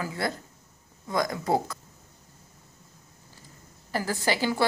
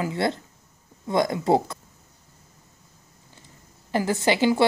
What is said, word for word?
on your book. And the second question